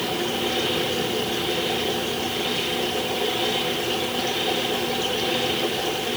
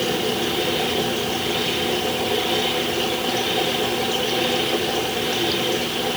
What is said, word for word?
(no speech)